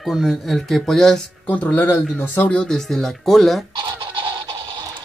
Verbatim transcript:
con el, el que podías controlar al dinosaurio desde la cola.